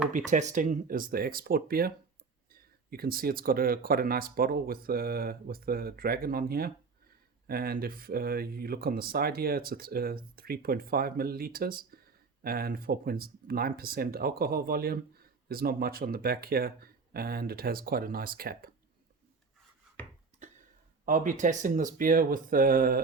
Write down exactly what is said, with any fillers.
we'll be testing is the export beer. You can see it's got a quite a nice bottle with the with the dragon on here, and if uh, you look on the side here, it's a, a three point five milliliters and four point nine percent alcohol volume. There's not much on the back here, and it has quite a nice cap. I'll be testing this beer with the